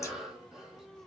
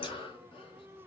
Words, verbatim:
(no speech)